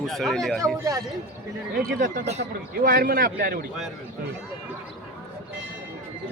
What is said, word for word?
उसळलेली आहे.